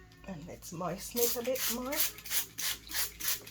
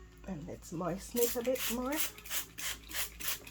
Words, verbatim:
And let's moisten it a bit more.